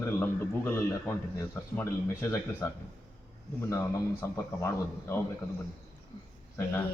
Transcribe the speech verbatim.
ಅಂದರೆ ನಮ್ಮದು ಗೂಗಲಲ್ಲಿ ಅಕೌಂಟ್ ಇದೆ, ಸರ್ಚ್ ಮಾಡಿ ಮೆಸೇಜ್ ಹಾಕಿದ್ರೆ ಸಾಕು, ನಿಮ್ಮನ್ನು ನಮ್ಮನ್ನು ಸಂಪರ್ಕ ಮಾಡ್ಬೋದು, ಯಾವಾಗ ಬೇಕಾದ್ರೂ ಬನ್ನಿ, ಸರಿನಾ?